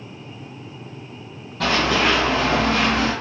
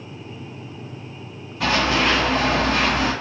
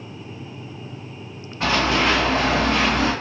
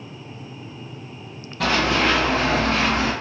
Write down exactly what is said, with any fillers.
(no speech)